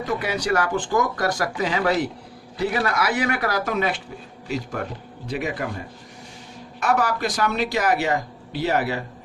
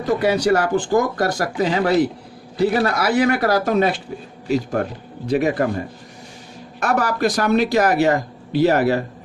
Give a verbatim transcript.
तो कैंसिल आप उसको कर सकते हैं भाई, ठीक है ना। आइए मैं कराता हूँ नेक्स्ट पेज पर, जगह कम है। अब आपके सामने क्या आ गया, ये आ गया